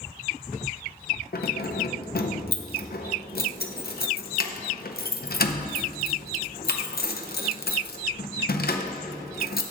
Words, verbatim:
(no speech)